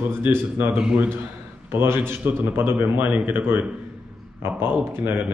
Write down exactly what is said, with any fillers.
Вот здесь вот надо будет положить что-то наподобие маленькой такой опалубки, наверное.